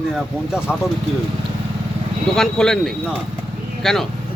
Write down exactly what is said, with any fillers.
পঞ্চাশ ষাটও বিক্রি হয়েছে। দোকান খোলেননি? না। কেন?